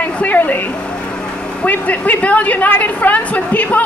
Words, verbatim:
And clearly, we we build united fronts with people